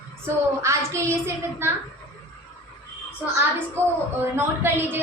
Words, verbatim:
सो so, आज के लिए सिर्फ इतना। सो so, आप इसको नोट कर लीजिए।